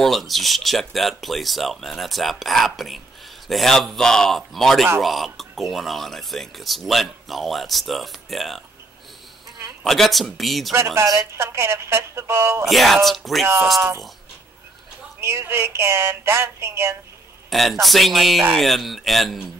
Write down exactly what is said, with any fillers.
Orleans, you should check that place out, man. That's hap happening. They have uh, Mardi wow. Gras going on, I think. It's Lent and all that stuff. Yeah. Mm-hmm. I got some beads read once. About it, some kind of festival. Yeah, about, it's a great uh, festival. Music and dancing and And singing like and, and